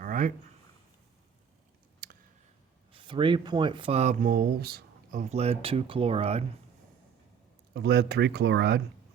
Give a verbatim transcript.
All right. three point five moles of lead two chloride, of lead three chloride.